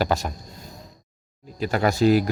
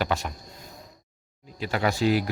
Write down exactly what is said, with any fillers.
kita pasang. Kita kasih